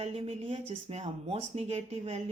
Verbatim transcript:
value मिली है जिसमें हम मोस्ट निगेटिव वैल्यू